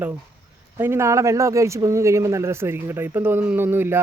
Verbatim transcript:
കേട്ടോ. അതിന് നാളെ വെള്ളമൊക്കെ ഒഴിച്ച് പൊങ്ങി കഴിയുമ്പോൾ നല്ല രസമായിരിക്കും കേട്ടോ. ഇപ്പം തോന്നുന്നൊന്നുമില്ല.